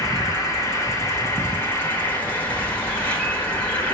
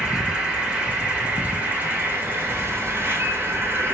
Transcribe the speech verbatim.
(no speech)